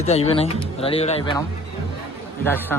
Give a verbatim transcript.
అయితే అయిపోయినాయి, రెడీ కూడా అయిపోయినాం. ఇది